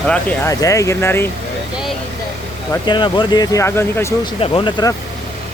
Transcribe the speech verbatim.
બાકી હા જય ગિરનારી. તો અત્યારે અમે બોરદેવીથી આગળ નીકળીશું સીધા ભાવનગર તરફ.